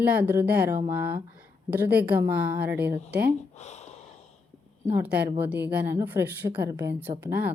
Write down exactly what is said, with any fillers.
ಎಲ್ಲ ಅದರದ್ದೇ ಅರೋಮಾ, ಅದರದ್ದೇ ಘಮ ಹರಡಿರುತ್ತೆ. ನೋಡ್ತಾ ಇರ್ಬೋದು. ಈಗ ನಾನು ಫ್ರೆಶ್ ಕರಿಬೇವಿನ ಸೊಪ್ಪನ್ನ